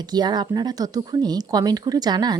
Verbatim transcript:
কি আর আপনারা ততক্ষণে কমেন্ট করে জানান